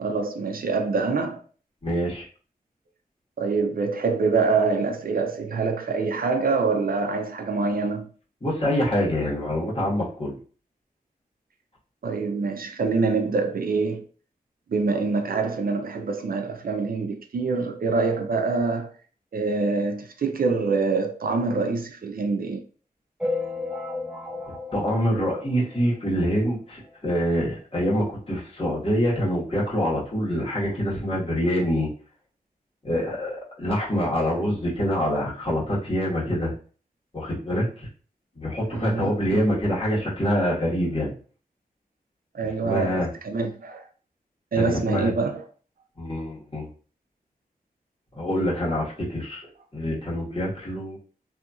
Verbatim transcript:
خلاص ماشي، أبدأ أنا. ماشي. طيب تحب بقى الأسئلة أسئلها لك في أي حاجة ولا عايز حاجة معينة؟ بص، اي حاجه يعني معلومات عامه بكله. طيب ماشي، خلينا نبدأ بإيه. بما إنك عارف إن أنا بحب أسمع الأفلام الهندي كتير، إيه رأيك بقى؟ آه، تفتكر آه، الطعام الرئيسي في الهند إيه؟ الطعام الرئيسي في الهند، في ايام ما كنت في السعوديه كانوا بياكلوا على طول حاجه كده اسمها برياني. آه، لحمه على رز كده على خلطات ياما كده، واخد بالك؟ بيحطوا فيها توابل ياما كده، حاجه شكلها غريب يعني. أيوة اسمها كمان. أيوة كان اسمها إيه اسمها بقى؟ مم، اقول لك انا افتكر. آه، كانوا بياكلوا